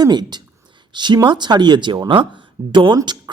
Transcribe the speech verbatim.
ইট, সীমা ছাড়িয়ে যেও না, ডোন্ট